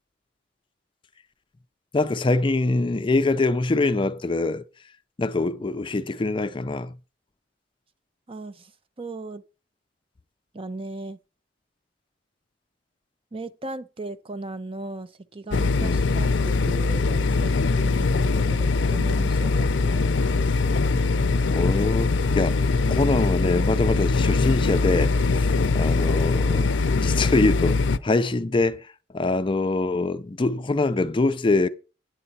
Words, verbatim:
なんか最近映画で面白いのあったら、なんかおお教えてくれないかな。あ、そうだね。名探偵コナンの赤眼のフラッシュバックっていう映画見てみた。とても面白かった。おーいや、コナンはね、まだまだ初心者で、あの、実を言うと、配信で、あの、どコナンがどうして